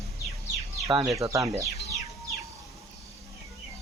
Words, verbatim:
तांब्याचा तांब्या.